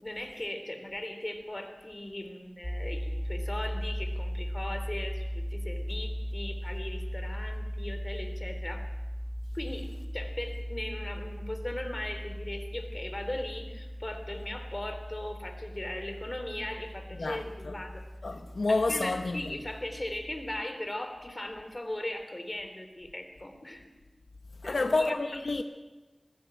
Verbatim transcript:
non è che, cioè, magari te porti mh, i tuoi soldi, che compri cose su tutti i servizi, paghi ristoranti, hotel, eccetera. Quindi, cioè, per, in una, un posto normale ti diresti ok, vado lì, porto il mio apporto, faccio girare l'economia, gli fa piacere esatto. che vado. Muovo soldi. Gli fa piacere che vai, però ti fanno un favore accogliendoti, ecco. Vabbè, un po' come lì.